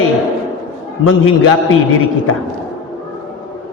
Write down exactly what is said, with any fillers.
menghinggapi diri kita.